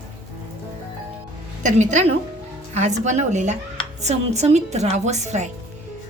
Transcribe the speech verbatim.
तर मित्रांनो, आज बनवलेला चमचमीत रावस फ्राय